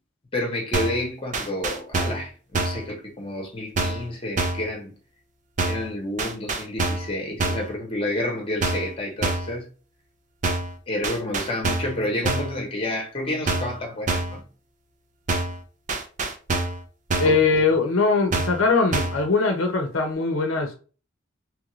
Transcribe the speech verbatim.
pero me quedé cuando, ala, no sé, creo que como dos mil quince, que eran, eran el boom, dos mil dieciséis, o sea, por ejemplo, la de Guerra Mundial Z y todas esas, era algo que me gustaba mucho, pero llega un punto en el que ya, creo que ya no se acaban tan buenas, ¿no? Eh, no, sacaron alguna que otra que estaban muy buenas